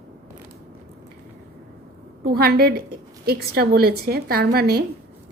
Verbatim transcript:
two hundred extra বলেছে, তার মানে